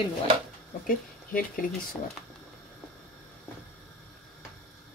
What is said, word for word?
waaye ok heel keligiis waay